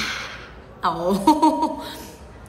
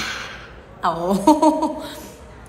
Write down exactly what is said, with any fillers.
เอา